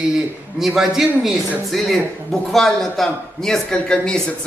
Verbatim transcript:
или не в один месяц, или буквально там несколько месяцев.